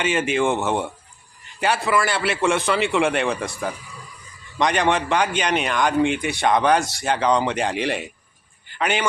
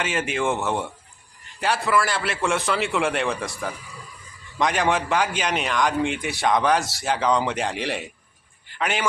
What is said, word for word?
आचार्य देवो भव. त्याचप्रमाणे आपले कुलस्वामी कुलदैवत असतात. माझ्या महत्भाग्याने आज मी इथे शाहबाज ह्या गावामध्ये आलेलं आहे आणि